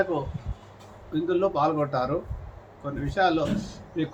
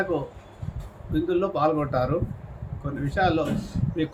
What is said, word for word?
విందుల్లో పాల్గొంటారు. కొన్ని విషయాల్లో